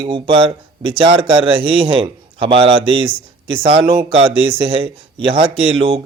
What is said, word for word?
ऊपर विचार कर रहे हैं। हमारा देश किसानों का देश है। यहाँ के लोग